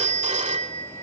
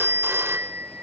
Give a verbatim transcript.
(no speech)